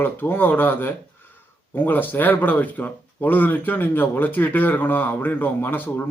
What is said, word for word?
உங்களை தூங்க விடாது, உங்களை செயல்பட வைக்கும். பொழுதுனைக்கும் நீங்கள் உழைச்சிக்கிட்டே இருக்கணும் அப்படின்ற மனசு உள்